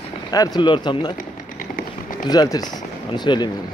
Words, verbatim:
Her türlü ortamda düzeltiriz. Onu söyleyeyim yani.